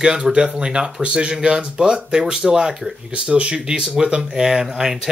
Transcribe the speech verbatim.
Guns were definitely not precision guns, but they were still accurate. You could still shoot decent with them, and I intend